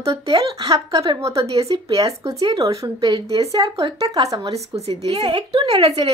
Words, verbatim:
তো তেল হাফ কাপের মতো দিয়েছি, পেঁয়াজ কুচি, রসুন পেস্ট দিয়েছি আর কয়েকটা কাঁচামরিচ কুচি দিয়েছি, একটু নেড়ে চেড়ে